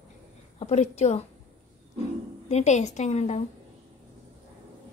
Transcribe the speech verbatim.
അപ്പോൾ റിച്ചുവോ ഇതിന് ടേസ്റ്റ് എങ്ങനെ ഉണ്ടാവും?